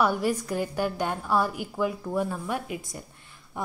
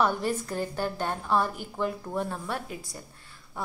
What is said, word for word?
always greater than or equal to a number itself.